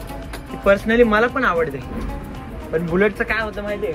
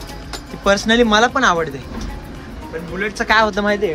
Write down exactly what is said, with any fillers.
personally मला पण आवडते, पण बुलेटचं काय होतं माहितीये,